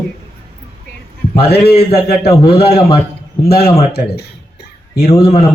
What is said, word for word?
పదవి తగ్గట్ట హోదాగా మా ఉందాగా మాట్లాడేది. ఈరోజు మనం